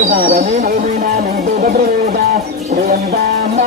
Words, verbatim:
วันนี้หนูมีนาหนึ่งตัวพระพุทธเจ้าเรียนตาม